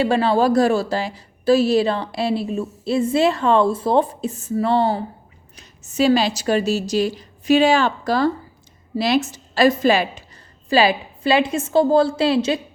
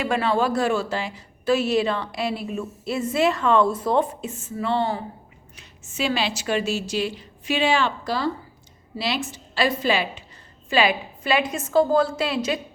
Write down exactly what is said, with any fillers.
बना हुआ घर होता है, तो ये रहा N igloo is a house of snow से मैच कर दीजिए। फिर है आपका नेक्स्ट ए फ्लैट। फ्लैट फ्लैट किसको बोलते हैं? जो